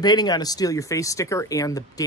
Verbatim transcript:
Debating on a steal your face sticker and the